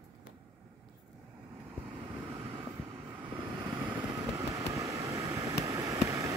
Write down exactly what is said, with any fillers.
(no speech)